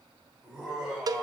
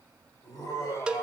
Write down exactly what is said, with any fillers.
(no speech)